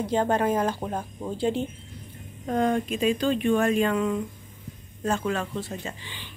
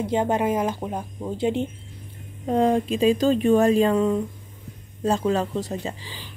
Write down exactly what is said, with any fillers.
aja barang yang laku-laku. Jadi uh, kita itu jual yang laku-laku saja.